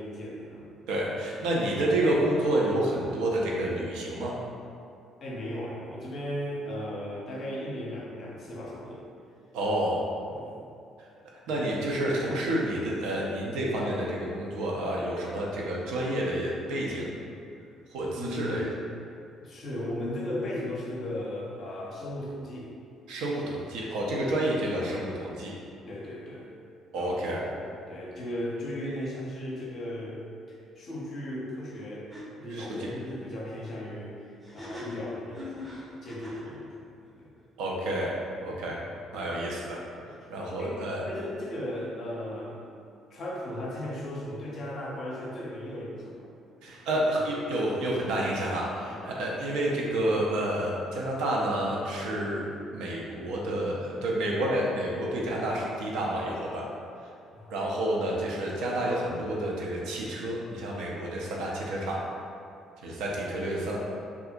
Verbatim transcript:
理解。对，那你的这个工作有很多的这个旅行吗？哎，没有哎，我这边呃，大概一年两两次吧，差不多。哦，那你就是从事你的呃您这方面的这个工作啊，有什么这个专业的背景或资质的是我们这个背景都是那个呃生物统计。生物统计？哦，这个专业就叫生物统计。对对对，然 OK，后对这个就有点像是这个数据科学那种，但数据。是是比较偏向于啊、医疗里面的鉴定的用途。对。OK OK，蛮有意思的。然后哎，呃，但是这个呃，川普他之前说什么对加拿大关税最没有影响吗？呃，有有有很大影响啊，呃，因为这个呃，加拿大呢是美国的，对美国人，美国对加拿大是第一大贸易伙伴。然后呢，就是加拿大有很多的这个汽车，你像美国这三大汽车厂，就是在底特律、三